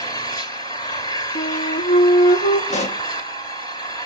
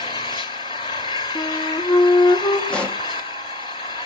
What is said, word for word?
(no speech)